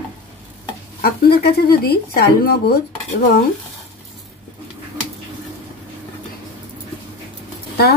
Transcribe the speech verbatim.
আপনাদের কাছে যদি চালমগজ এবং